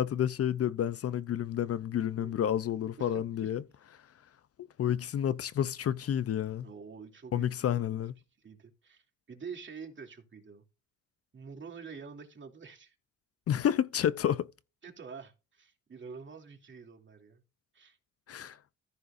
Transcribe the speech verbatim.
da şey diyor, ben sana gülüm demem, gülün ömrü az olur falan diye. O ikisinin atışması çok iyiydi ya. O çok Komik sahneler. inanılmaz bir ikiliydi. Bir de şeyin de çok iyiydi o. Murano ile yanındakinin adı neydi? Çeto. Keto ha. İnanılmaz bir ikiliydi onlar ya.